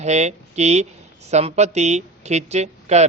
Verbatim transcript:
है कि संपत्ति खींच कर